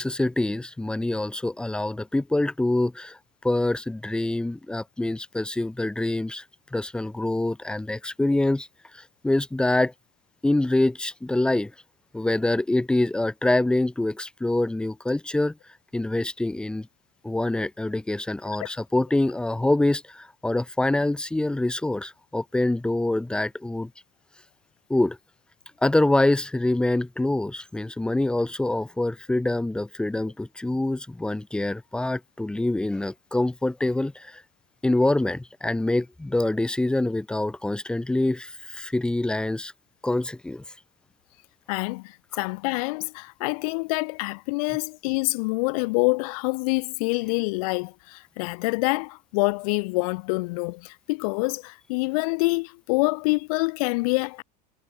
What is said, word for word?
cities, money also allow the people to pursue dream uh, means pursue the dreams, personal growth, and the experience means that enrich the life. Whether it is uh, traveling to explore new culture, investing in one ed- education, or supporting a hobbyist or a financial resource, open door that would would otherwise remain closed. Means money also offer freedom, the freedom to choose one care path, to live in a comfortable environment and make the decision without constantly freelance consequence. And sometimes I think that happiness is more about how we feel the life rather than what we want to know. Because even the poor people can be